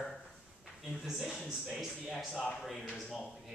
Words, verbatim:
in position space, the x operator is multiplication.